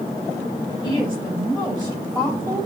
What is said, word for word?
He is the most awful